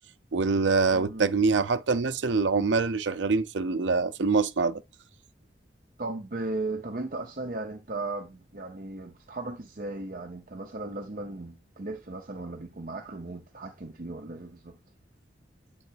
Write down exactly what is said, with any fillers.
وال- مم. والتجميع، وحتى الناس العمال اللي شغالين في ال- في المصنع ده. طب طب انت اصلا يعني انت يعني بتتحرك ازاي؟ يعني انت مثلا لازم تلف مثلا، ولا بيكون معاك ريموت تتحكم فيه، ولا ايه بالظبط؟